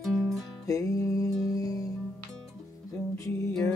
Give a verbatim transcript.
Hey, don't you